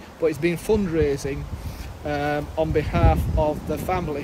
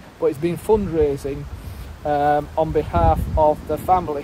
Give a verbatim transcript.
but it's been fundraising um, on behalf of the family.